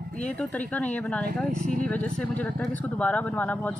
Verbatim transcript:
ये तो तरीका नहीं है बनाने का, इसीलिए वजह से मुझे लगता है कि इसको दोबारा बनवाना बहुत